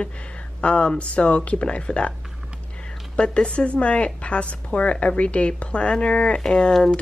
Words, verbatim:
Um, so keep an eye for that. But this is my Passport Everyday Planner, and